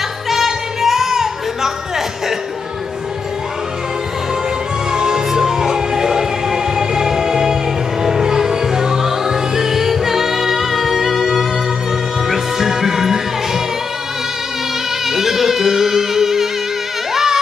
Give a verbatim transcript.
Mais Marcel! Merci public. Célibataire.